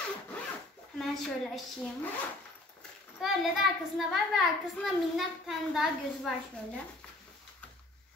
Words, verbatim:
Hemen şöyle açayım. Böyle de arkasında var ve arkasında minnak bir tane daha gözü var şöyle.